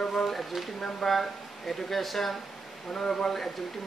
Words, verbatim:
Honorable Executive Member, Education, Honorable Executive